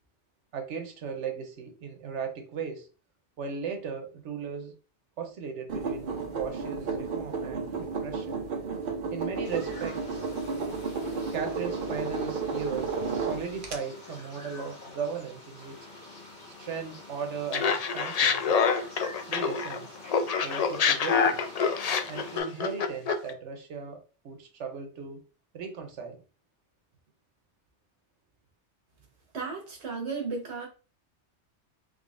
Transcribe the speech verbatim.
against her legacy in erratic ways, while later rulers oscillated between cautious reform and repression. In many respects, Catherine's final years solidified a model of governance in which strength, order, and expansion were preessence over integrity, an inheritance that Russia would struggle to reconcile. That struggle beca-